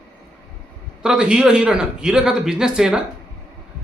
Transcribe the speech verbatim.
తర్వాత hero heroine hero కథ business చేయనా?